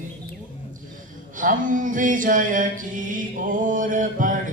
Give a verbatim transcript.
हम विजय की ओर बढ़